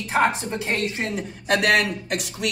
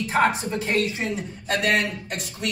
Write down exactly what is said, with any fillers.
detoxification, and then excrete